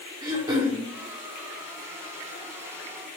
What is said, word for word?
(no speech)